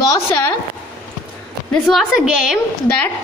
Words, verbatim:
was a this was a game that